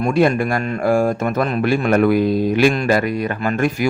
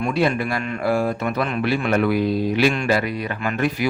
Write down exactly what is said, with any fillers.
Kemudian dengan uh, teman-teman membeli melalui link dari Rahman Review,